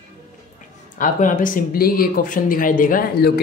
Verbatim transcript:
आपको यहाँ पे सिंपली एक ऑप्शन दिखाई देगा लोकेशन